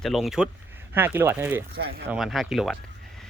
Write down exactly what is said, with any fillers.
จะลงชุดห้ากิโลวัตต์ใช่ไหมพี่ใช่ประมาณห้ากิโลวัตต์